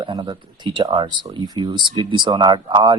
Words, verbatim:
another theta r. So if you split this on r, r